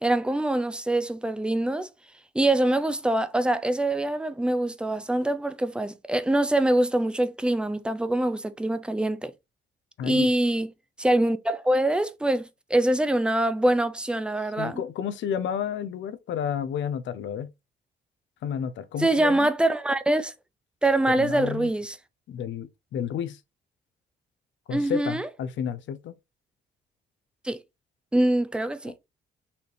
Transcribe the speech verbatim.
Eran como, no sé, súper lindos. Y eso me gustó, ba- o sea, ese viaje me, me gustó bastante porque fue, as- eh, no sé, me gustó mucho el clima. A mí tampoco me gusta el clima caliente. Ay, Y si algún día puedes, pues esa sería una buena opción, la sí, verdad. co- ¿cómo se llamaba el lugar? Para, voy a anotarlo, a ver. Déjame anotar. ¿Cómo Se se llama? llama Termales, Termales del Termales Ruiz. del, del Ruiz, con Ujú, Z al final, ¿cierto? sí, Mm, creo que sí.